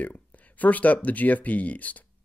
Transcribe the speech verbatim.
First up, the G F P yeast.